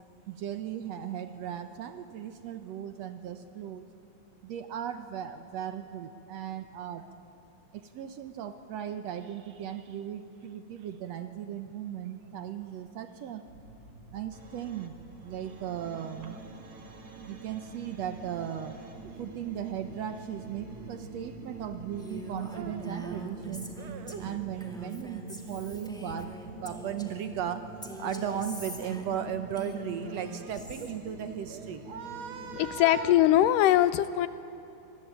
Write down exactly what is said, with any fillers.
jelly ha- head wraps and the traditional rolls and just clothes. They are va- variable and art. Expressions of pride, identity, and creativity with the Nigerian woman ties uh, such a nice thing. Like um you can see that uh, putting the head wrap, she is making a statement of beauty, confidence, and tradition. And when men is following Ba- Babandriga adorned with embro- embroidery, like stepping into the history. Exactly, you know, I also find